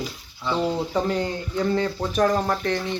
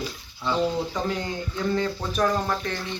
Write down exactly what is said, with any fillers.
તો તમે એમને પહોંચાડવા માટેની